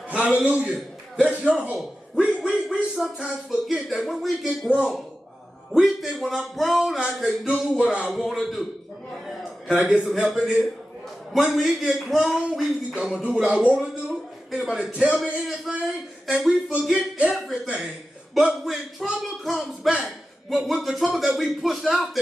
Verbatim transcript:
Hallelujah. That's your home. We, we, we sometimes forget that when we get grown, we think when I'm grown, I can do what I want to do. Can I get some help in here? When we get grown, we think I'm going to do what I want to do. Anybody tell me anything? And we forget everything. But when trouble comes back, with the trouble that we pushed out there,